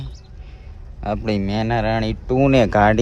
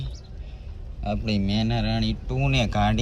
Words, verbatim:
આપણી મેના રાણી ટુ ને ગાડી